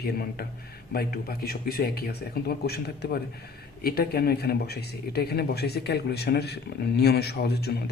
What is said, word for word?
V এর মানটা by two, বাকি সব কিছু একই আছে। এখন তোমার কোশ্চেন থাকতে পারে এটা কেন এখানে বসাইছে, এটা এখানে বসাইছে ক্যালকুলেশনের নিয়মের সহজের জন্য।